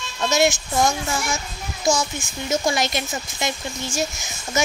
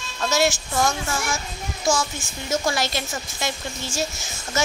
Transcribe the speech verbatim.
अगर ये स्ट्रॉन्ग रहा तो आप इस वीडियो को लाइक एंड सब्सक्राइब कर लीजिए। अगर